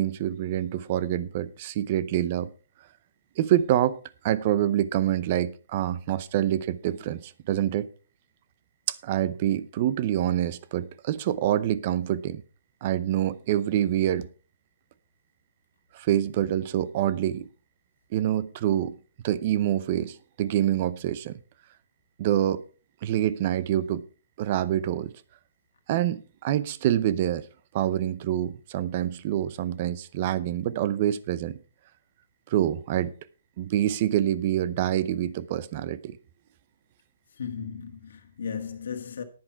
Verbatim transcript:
things we pretend to forget but secretly love. If we talked, I'd probably comment like, ah, nostalgic hit difference, doesn't it? I'd be brutally honest, but also oddly comforting. I'd know every weird phase, but also oddly, you know, through the emo phase, the gaming obsession, the late night YouTube rabbit holes, and I'd still be there, powering through, sometimes slow, sometimes lagging, but always present. Bro, I'd basically be a diary with a personality. Yes, this